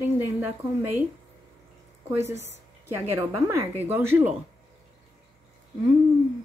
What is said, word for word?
tendendo a comer coisas que a gueroba amarga, igual giló. Hum.